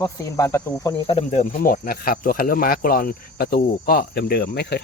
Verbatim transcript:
พวกซีนบานประตูพวกนี้ก็เดิมๆทั้งหมดนะครับตัวคัลเลอร์มาร์กกรอนประตูก็เดิมๆไม่เคย